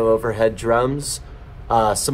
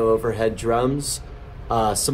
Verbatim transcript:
overhead drums. Uh, some